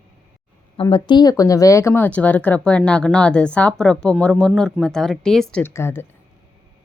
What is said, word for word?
நம்ம தீயை கொஞ்சம் வேகமாக வச்சு வறுக்கிறப்போ என்ன ஆகுன்னா அது சாப்பிட்றப்போ மொறு மொறுன்னு இருக்குமே தவிர டேஸ்ட் இருக்காது.